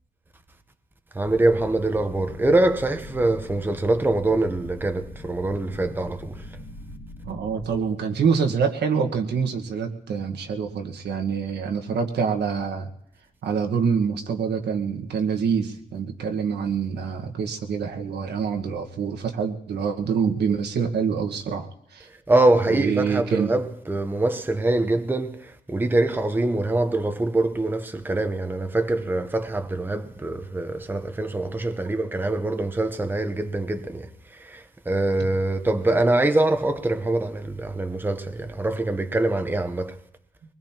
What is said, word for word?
عامل ايه يا محمد؟ ايه الاخبار؟ ايه رايك صحيح في في مسلسلات رمضان اللي كانت في رمضان اللي فات ده على طول؟ اه طبعا كان في مسلسلات حلوة وكان في مسلسلات مش حلوة خالص. يعني أنا اتفرجت على على ظلم مصطفى. ده كان كان لذيذ، كان بيتكلم عن قصة كده حلوة. ريهام عبد الغفور وفتحي عبد الوهاب دول بيمثلوا حلو أوي الصراحة. اه، وحقيقي فتحي عبد وكان الوهاب ممثل هايل جدا وليه تاريخ عظيم، وريهام عبد الغفور برضو نفس الكلام. يعني انا فاكر فتحي عبد الوهاب في سنة ألفين وسبعتاشر تقريبا كان عامل برضو مسلسل هايل جدا جدا يعني. أه طب انا عايز اعرف اكتر يا محمد عن ال- عن المسلسل، يعني عرفني كان بيتكلم عن ايه عامة.